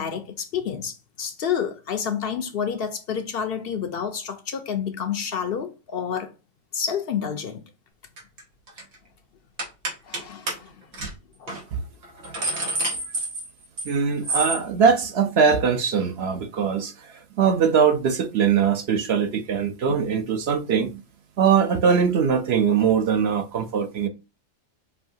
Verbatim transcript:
direct experience. Still, I sometimes worry that spirituality without structure can become shallow or self indulgent. Mm, uh, that's a fair concern uh, because uh, without discipline, uh, spirituality can turn into something or uh, turn into nothing more than uh, comforting.